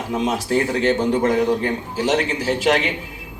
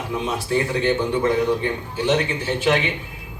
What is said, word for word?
ನಮ್ಮ ಸ್ನೇಹಿತರಿಗೆ, ಬಂಧು ಬಳಗದವ್ರಿಗೆ, ಎಲ್ಲರಿಗಿಂತ ಹೆಚ್ಚಾಗಿ